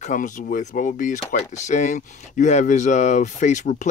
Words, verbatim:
comes with Bumblebee is quite the same. You have his uh, face replacement.